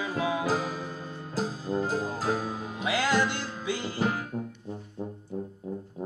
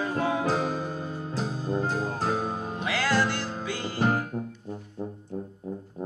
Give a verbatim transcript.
long.